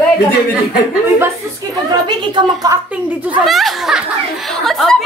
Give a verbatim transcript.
Uy, bastos kay ko. Grabe, kay ka maka-acting dito sa